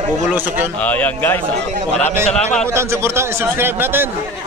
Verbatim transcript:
Bubulusok yun. Ayan guys, maraming salamat. Huwag kalimutan, subscribe natin.